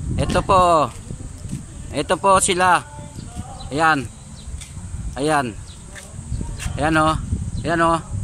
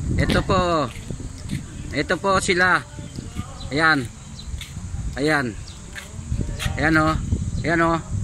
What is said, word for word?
Ito po. Ito po sila. Ayan. Ayan. Ayan o. Ayan o.